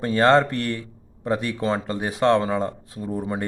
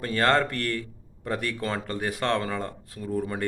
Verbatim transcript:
ਪੰਜਾਹ ਰੁਪਏ ਪ੍ਰਤੀ ਕੁਆਂਟਲ ਦੇ ਹਿਸਾਬ ਨਾਲ ਸੰਗਰੂਰ ਮੰਡੀ